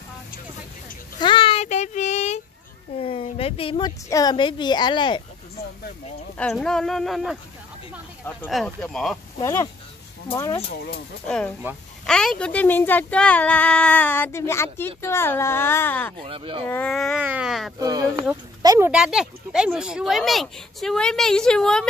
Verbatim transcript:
Hi baby. Uh, baby một uh, baby Ale. Uh, no no no no. Uh, đó nè. Mỏ nó. Ừ. Ai cũng đi mình ra tua là, đi mình ăn chi tua là. À, bé một đàn đây, bé một suối mình, suối mình, suối mình.